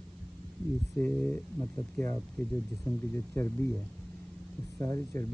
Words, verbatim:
इससे मतलब कि आपके जो जिस्म की जो चर्बी है, सारी चर्बी